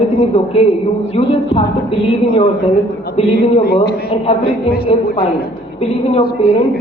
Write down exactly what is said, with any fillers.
Everything is okay. You you just have to believe in yourself, believe in your work, and everything is fine. Believe in your parents.